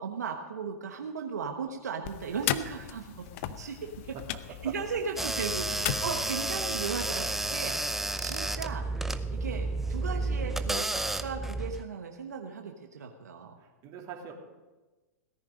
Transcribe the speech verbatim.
'엄마 아프고 그러니까 한 번도 와 보지도 않는다.' 이런 생각도 한번 하지. 이런 생각도 들고 어 굉장히 묘하다. 이게 진짜 이게 두 가지의 생각과 두 개의 상황을 생각을 하게 되더라고요. 근데 사실